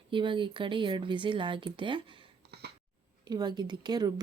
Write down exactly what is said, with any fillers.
ಇವಾಗ ಈ ಕಡೆ ಎರಡು ವಿಸಿಲ್ ಆಗಿದೆ. ಇವಾಗ ಇದಕ್ಕೆ ರುಬ್ಬಿ